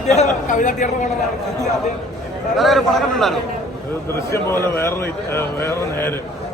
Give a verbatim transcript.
ദൃശ്യം പോലെ വേറൊരു വേറെ നേര്